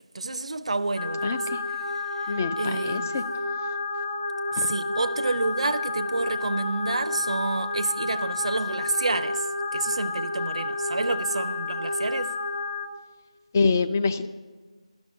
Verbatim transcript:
Entonces eso está bueno, me parece. Okay. Me parece. Eh, sí, otro lugar que te puedo recomendar son, es ir a conocer los glaciares, que eso es en Perito Moreno. ¿Sabes lo que son los glaciares? Eh, me imagino